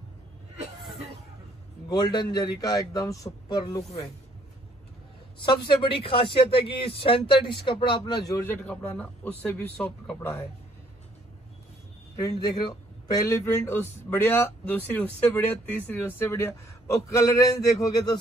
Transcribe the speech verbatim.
Golden जरी का एकदम super look में। सबसे बड़ी खासियत है कि सिंथेटिक्स कपड़ा अपना जॉर्जेट कपड़ा ना उससे भी सॉफ्ट कपड़ा है। प्रिंट देख रहे हो, पहली प्रिंट उस बढ़िया, दूसरी उससे बढ़िया, तीसरी उससे बढ़िया, और कलर रेंज देखोगे तो